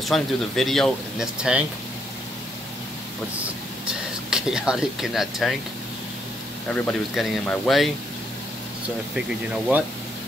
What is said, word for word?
I was trying to do the video in this tank, but it's chaotic in that tank. Everybody was getting in my way, so I figured, you know what,